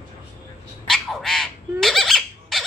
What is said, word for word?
(no speech)